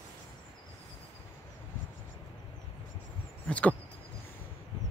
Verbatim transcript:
Let's go.